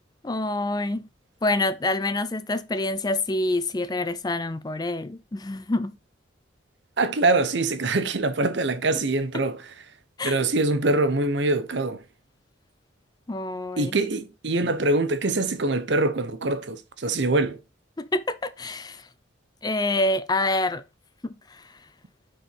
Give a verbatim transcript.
Ay, bueno, al menos esta experiencia sí, sí regresaron por él. Ah, claro, sí, se quedó aquí en la puerta de la casa y entró. Pero sí es un perro muy, muy educado. ¿Y qué? Ay. Y, y una pregunta, ¿qué se hace con el perro cuando cortas? O sea, se llevó él. Eh, a ver.